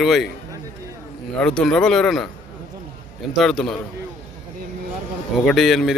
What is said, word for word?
ఇరవై అడుగుతున్నారా వాళ్ళు ఎవరైనా? ఎంత అడుగుతున్నారు? ఒకటి ఎనిమిది